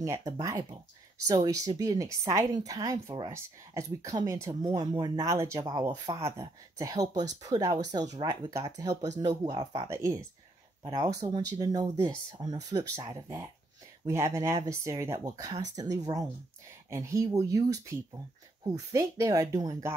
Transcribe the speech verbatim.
at the Bible. So it should be an exciting time for us as we come into more and more knowledge of our Father, to help us put ourselves right with God, to help us know who our Father is. But I also want you to know this on the flip side of that. We have an adversary that will constantly roam, and he will use people who think they are doing God